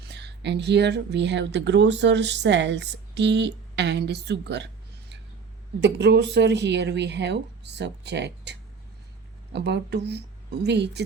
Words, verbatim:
And here we have the grocer sells tea and sugar. The grocer, here we have subject about to which